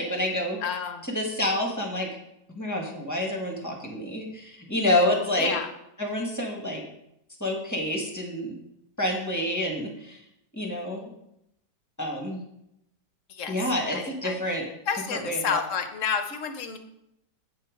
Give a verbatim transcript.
When I go Oh. to the South, I'm like, "Oh my gosh, why is everyone talking to me?" You know, it's like Yeah. everyone's so, like, slow paced and friendly and, you know, um, Yes, yeah, it's a I I different especially in different the way South, about like, now if you went to